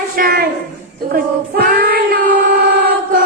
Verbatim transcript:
तूफानों